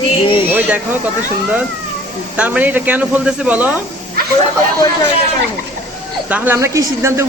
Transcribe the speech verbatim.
ওই দেখো কত সুন্দর। তার মানে এটা কেন ফলতেছে বলো? তাহলে আমরা কি সিদ্ধান্ত